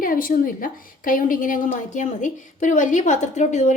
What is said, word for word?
ആവശ്യമൊന്നുമില്ല, കൈ കൊണ്ട് ഇങ്ങനെ അങ്ങ് മാറ്റിയാൽ മതി. ഇപ്പോൾ ഒരു വലിയ പാത്രത്തിലോട്ട് ഇതുപോലെ